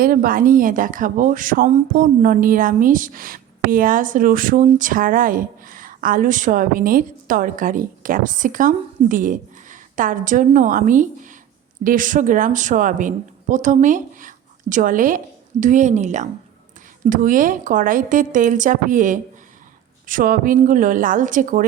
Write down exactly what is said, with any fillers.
এর বানিয়ে দেখাবো সম্পূর্ণ নিরামিষ পেঁয়াজ রসুন ছাড়াই আলু সয়াবিনের তরকারি ক্যাপসিকাম দিয়ে। তার জন্য আমি দেড়শো গ্রাম সয়াবিন প্রথমে জলে ধুয়ে নিলাম। ধুয়ে কড়াইতে তেল চাপিয়ে সয়াবিনগুলো লালচে করে